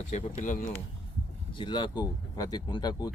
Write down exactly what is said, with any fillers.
చేప పిల్లలను జిల్లాకు ప్రతి కుంటకు